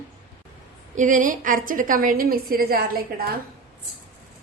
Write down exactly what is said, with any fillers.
ഇതിനി അരച്ചെടുക്കാൻ വേണ്ടി മിക്സിയുടെ ജാറിലേക്ക് ഇടാം.